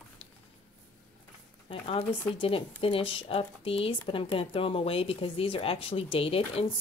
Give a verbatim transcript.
I obviously didn't finish up these, but I'm going to throw them away because these are actually dated in